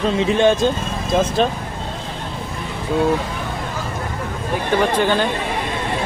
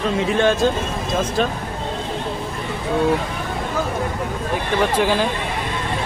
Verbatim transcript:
মিডিলে আছে চার্চটা। তো দেখতে পাচ্ছ এখানে